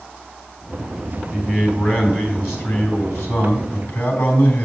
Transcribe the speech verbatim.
He gave Randy, his three-year-old son, a pat on the head